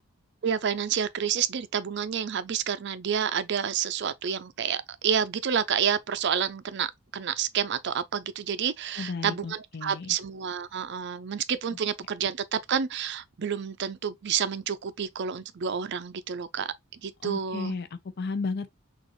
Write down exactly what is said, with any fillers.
Iya, financial krisis dari tabungannya yang habis karena dia ada sesuatu yang kayak ya gitulah, Kak, ya, persoalan kena kena scam atau apa gitu. Jadi Oh, baik, tabungan oke. habis semua heeh. Meskipun punya pekerjaan tetap kan belum tentu bisa mencukupi kalau untuk dua orang gitu loh, Kak, gitu. Oke, aku paham banget